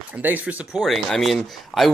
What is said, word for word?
And thanks for supporting. I mean, I